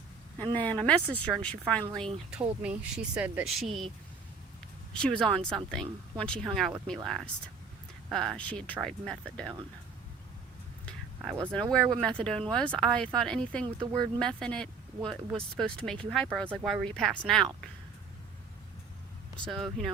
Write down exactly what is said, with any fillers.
And then I messaged her and she finally told me. She said that she she was on something when she hung out with me last. Uh, she had tried methadone. I wasn't aware what methadone was. I thought anything with the word meth in it was supposed to make you hyper. I was like, why were you passing out? So, you know,